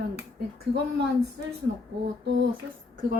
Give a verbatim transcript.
그것만 쓸 순 없고 또 쓸, 그걸